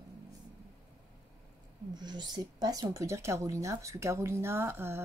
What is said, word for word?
Je sais pas si on peut dire Carolina, parce que Carolina... Euh,